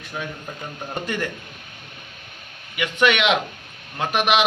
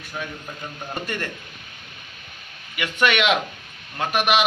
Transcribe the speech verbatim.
ಆಗಿರ್ತಕ್ಕಂಥ ಗೊತ್ತಿದೆ S I R ಮತದಾರ